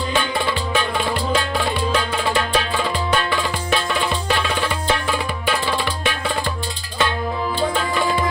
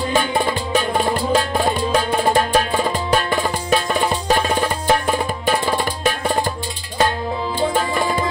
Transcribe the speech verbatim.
(no speech)